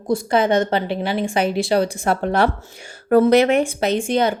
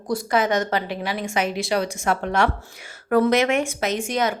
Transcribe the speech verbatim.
குஸ்கா ஏதாவது பண்ணுறீங்கன்னா நீங்கள் சைட் டிஷ்ஷாக வச்சு சாப்பிட்லாம். ரொம்பவே ஸ்பைஸியாக இருக்கும்.